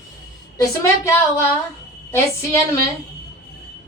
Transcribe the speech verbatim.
इसमें क्या होगा, एस सी एन में